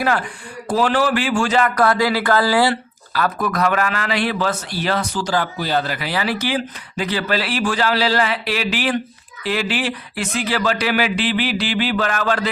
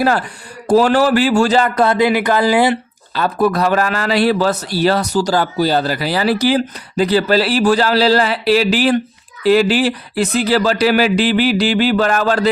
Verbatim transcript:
ना। कोनों भी भुजा कह दे निकालने, आपको घबराना नहीं, बस यह सूत्र आपको याद रखें। यानी कि देखिए पहले ई भुजा में ले लेना है ए डी, ए डी इसी के बटे में डी बी, डी बी बराबर